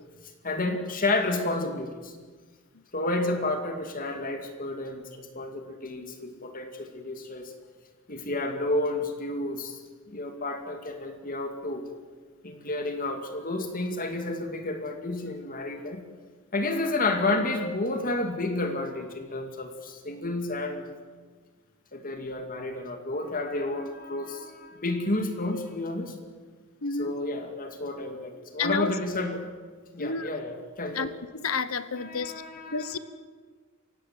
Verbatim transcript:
And then shared responsibilities provides a partner to share life's burdens, responsibilities with potential reduced stress. If you have loans, dues, your partner can help you out too in clearing out. So those things, I guess, is a big advantage in married life. I guess there's an advantage. Both have a big advantage in terms of singles and whether you are married or not. Both have their own pros, big, huge pros, to be honest. So yeah, that's what I would like to say. What And about the also, disadvantage? Yeah, mm, yeah, yeah. Tell, um, tell. just add up with this, you see